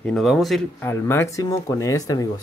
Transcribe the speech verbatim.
Y nos vamos a ir al máximo con este, amigos.